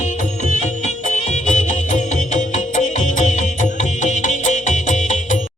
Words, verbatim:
(no speech)